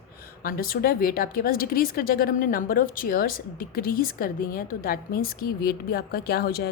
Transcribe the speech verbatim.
Understood है। Wait आपके पास decrease कर जाएगा। अगर हमने नंबर ऑफ़ चेयर्स डिक्रीज़ कर दी हैं तो दैट मीन्स कि वेट भी आपका क्या हो जाएगा,